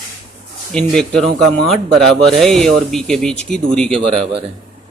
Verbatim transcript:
इन वेक्टरों का मॉड बराबर है ए और बी के बीच की दूरी के बराबर है।